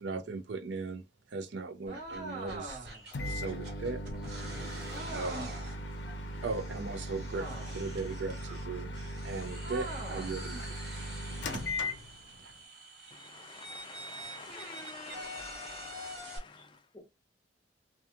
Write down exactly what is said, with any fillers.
that I've been putting in has not went unnoticed. So with that, um, oh, I'm also grateful for the daily gratitude room. And with that, I yield the mic.